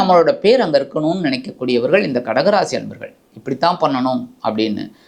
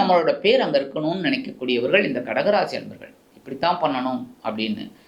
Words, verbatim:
நம்மளோட பேர் அங்கே இருக்கணும்னு நினைக்கக்கூடியவர்கள் இந்த கடகராசி அன்பர்கள். இப்படித்தான் பண்ணணும் அப்படின்னு